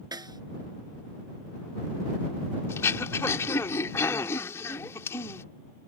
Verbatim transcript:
(no speech)